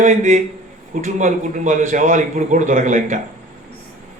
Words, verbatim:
ఏమైంది? కుటుంబాలు కుటుంబాలు శవాలు ఇప్పుడు కూడా దొరకలే. ఇంకా